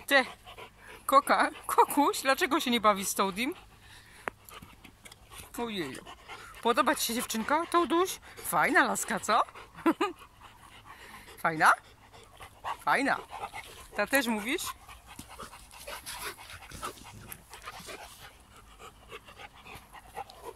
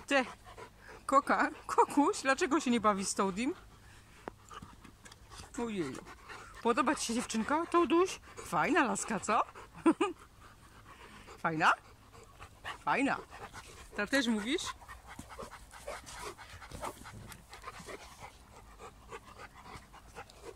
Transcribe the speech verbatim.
Ty, Koka, Kokuś, dlaczego się nie bawi z Toadim? Ojej. Podoba ci się dziewczynka, Toaduś? Fajna laska, co? Fajna? Fajna. Ta też mówisz?